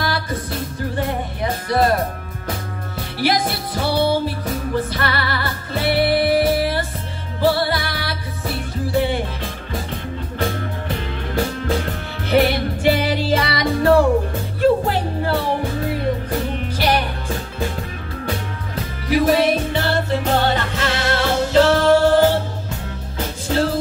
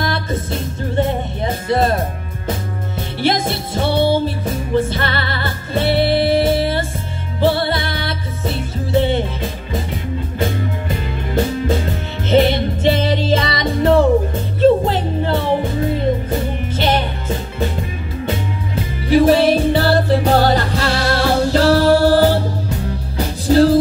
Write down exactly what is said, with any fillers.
I could see through there. Yes, sir. Yes, you told me you was high class, but I could see through there. And Daddy, I know you ain't no real cool cat. You ain't nothing but a hound dog.